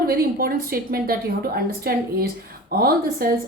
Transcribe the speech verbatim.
A very important statement that you have to understand is all the cells